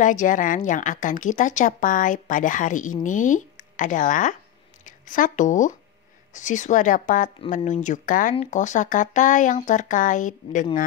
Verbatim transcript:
Pelajaran yang akan kita capai pada hari ini adalah satu. Siswa dapat menunjukkan kosakata yang terkait dengan